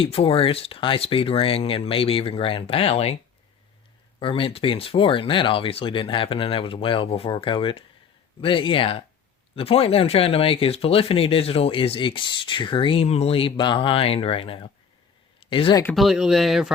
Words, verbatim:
Deep Forest, High Speed Ring, and maybe even Grand Valley were meant to be in sport, and that obviously didn't happen, and that was well before COVID. But yeah, the point that I'm trying to make is Polyphony Digital is extremely behind right now. Is that completely their